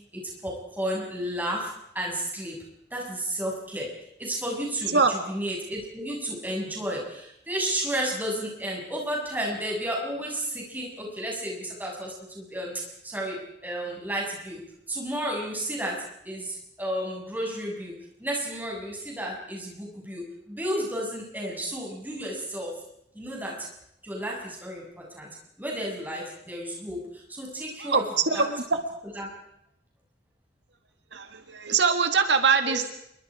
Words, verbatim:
It's popcorn, laugh, and sleep. That is self care. It's for you to Sure. rejuvenate, it's for you to enjoy. This stress doesn't end. Over time, then we are always seeking. Okay, let's say we start at hospital, um, sorry, um, light bill. Tomorrow, you see that is um, grocery bill. Next tomorrow, you see that is book bill. Bills doesn't end. So, you yourself, you know that your life is very important. Where there is life, there is hope. So, take care of So, that particular. so we'll talk about this